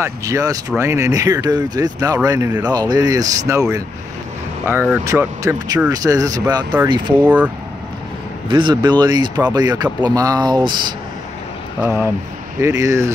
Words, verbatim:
Not just raining here, dudes. It's not raining at all. It is snowing. Our truck temperature says it's about thirty-four. Visibility is probably a couple of miles. Um, it is